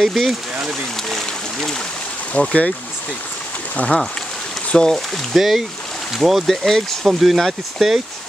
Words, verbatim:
Baby? They are living in the, the milk okay. from the States. Uh-huh. So they brought the eggs from the United States